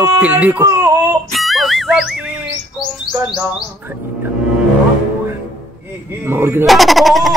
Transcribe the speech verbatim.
Pildi ko. Maorgan